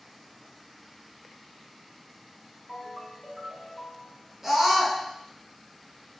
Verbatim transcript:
Ah!